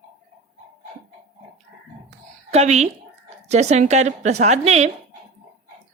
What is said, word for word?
कवि जयशंकर प्रसाद ने